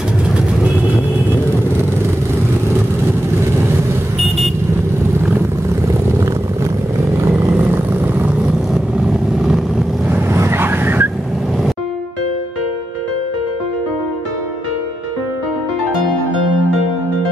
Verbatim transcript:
(no speech)